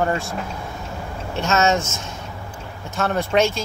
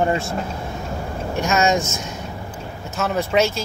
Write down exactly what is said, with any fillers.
It has autonomous braking.